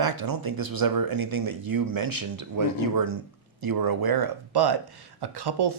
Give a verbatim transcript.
fact, I don't think this was ever anything that you mentioned was mm-hmm. you were you were aware of. But a couple